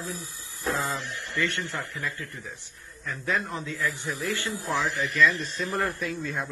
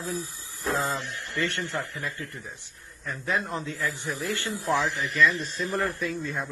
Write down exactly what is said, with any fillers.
seven uh, patients are connected to this. And then on the exhalation part, again, the similar thing, we have